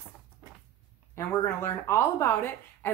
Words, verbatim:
And we're going to learn all about it as